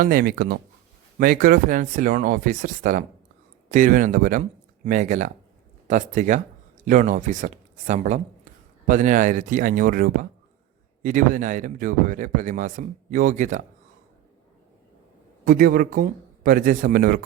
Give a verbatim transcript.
നിയമിക്കുന്നു. Micro finance loan officer സ്ഥലം തിരുവനന്തപുരം മേഖല. തസ്തിക ലോൺ ഓഫീസർ. ശമ്പളം പതിനേഴായിരത്തി അഞ്ഞൂറ് രൂപ ഇരുപതിനായിരം രൂപ വരെ പ്രതിമാസം. യോഗ്യത പുതിയവർക്കും പരിചയസമ്പന്നവർക്കും